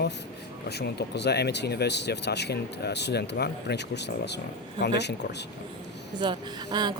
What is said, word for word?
yoshim o'n to'qqizda M I T University of Tashkent studentiman, birinchi kurs talabasiman, foundation course. Zo'r.